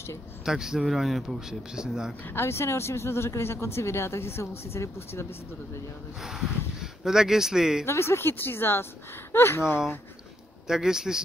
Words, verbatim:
Tak si to video ani nepouští, přesně tak. A my se nejhorší, my jsme to řekli na konci videa, takže se ho musí celý pustit, aby se to dozvěděl. Takže... No tak jestli... No my jsme chytří zás. No, tak jestli